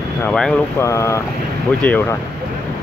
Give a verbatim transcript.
à, bán lúc uh, buổi chiều thôi.